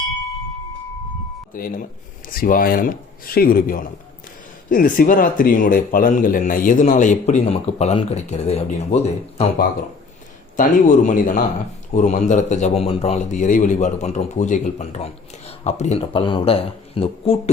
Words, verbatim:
நம சிவாய நம ஸ்ரீ குருபியோ நம. இந்த சிவராத்திரியினுடைய பலன்கள் என்ன, எதனால் எப்படி நமக்கு பலன் கிடைக்கிறது அப்படின்னும் போது நம்ம பார்க்குறோம். தனி ஒரு மனிதனாக ஒரு மந்திரத்தை ஜபம் பண்ணுறோம் அல்லது இறை வழிபாடு பண்ணுறோம், பூஜைகள் பண்ணுறோம் அப்படின்ற பலனோட இந்த கூட்டு